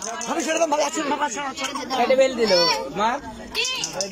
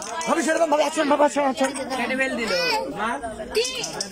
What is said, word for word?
ভাবি সেটা ভাবে আছেন ভাবা আছে ছেড়ে বেল দিল মা